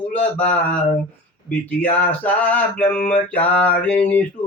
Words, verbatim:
कुलभा बिटिया सा ब्रह्मचारिणी